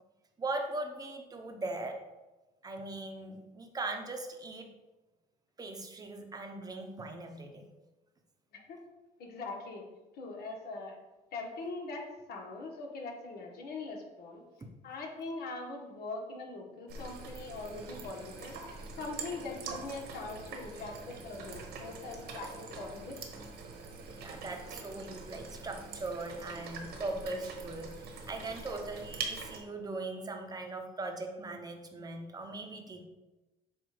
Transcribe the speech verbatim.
What would we do there? I mean, we can't just eat pastries and drink wine every day. Exactly. Too as uh, tempting that sounds, okay, let's imagine in Lisbon. I think I would work in a local company or maybe volunteer, something that give me a chance to interact with uh, visitors and practice politics. Yeah, that's so like structured and purposeful. I can totally see you doing some kind of project management or maybe